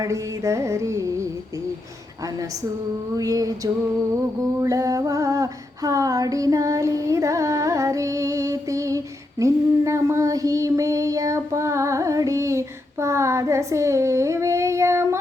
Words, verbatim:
ಮಾಡಿದ ರೀತಿ ಅನಸೂಯೆ ಜೋಗುಳವ ಹಾಡಿನಲಿದ ರೀತಿ ನಿನ್ನ ಮಹಿಮೆಯ ಪಾಡಿ ಪಾದ ಸೇವೆಯ